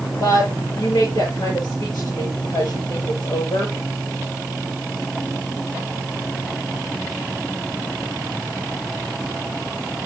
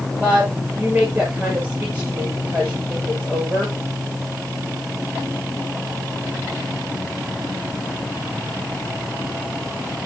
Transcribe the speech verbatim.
But you make that kind of speech to me because you think it's over.